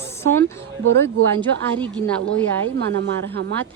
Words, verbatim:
сон борои гуанҷо оригиналояй мана марҳамат